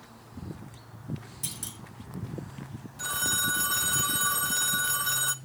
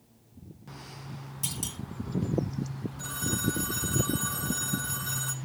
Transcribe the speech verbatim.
(no speech)